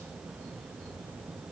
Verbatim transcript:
(no speech)